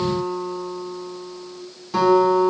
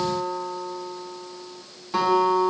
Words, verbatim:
(no speech)